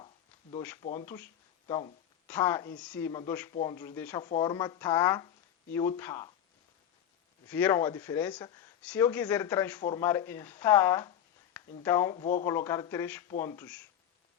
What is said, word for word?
dois pontos. Então, tá em cima, dois pontos desta forma, tá e o tá. Viram a diferença? Se eu quiser transformar em tá, então vou colocar três pontos.